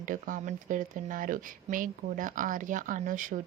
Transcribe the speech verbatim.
Comments పెడుతున్నారు. మీకు కూడా ఆర్య అను షూట్